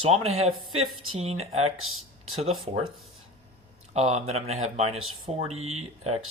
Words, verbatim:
So I'm going to have fifteen x to the fourth. Um, then I'm going to have minus forty x